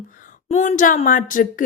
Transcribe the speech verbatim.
மூன்றாம் மாற்றுக்கு